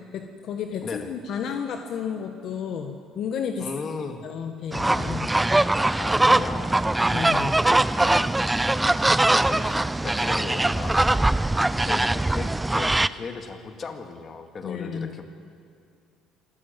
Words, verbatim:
베- 거기 베트남 네. 다낭 같은 곳도 은근히 비싸요. 음. 배. 계획을 잘 못 짜거든요. 그래서 네. 이렇게